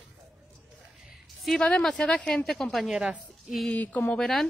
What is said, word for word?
Sí, va demasiada gente, compañeras, y como verán,